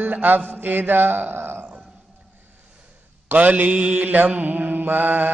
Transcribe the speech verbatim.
الأفئدة قليلا ما